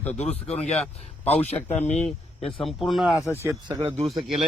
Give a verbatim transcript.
तर दुरुस्त करून घ्या. पाहू शकता मी हे संपूर्ण असं शेत सगळं दुरुस्त केलंय.